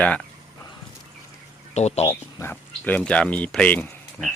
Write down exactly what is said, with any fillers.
จะโต้ตอบนะครับเริ่มจะมีเพลงนะ